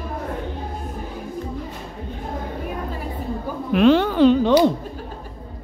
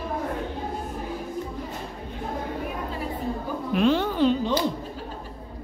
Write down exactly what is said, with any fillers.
Hmm, no.